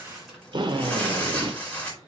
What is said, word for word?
(no speech)